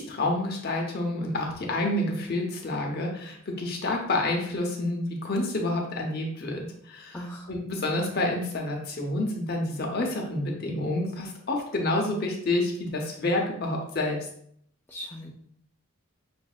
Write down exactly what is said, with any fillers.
Raumgestaltung und auch die eigene Gefühlslage wirklich stark beeinflussen, wie Kunst überhaupt erlebt wird. Ach, Und besonders bei Installationen sind dann diese äußeren Bedingungen fast oft genauso wichtig wie das Werk überhaupt selbst. schon